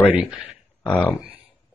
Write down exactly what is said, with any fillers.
already. Um,